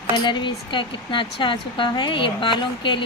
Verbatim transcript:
Colour भी इसका कितना अच्छा आ चुका है। ये बालों के लिए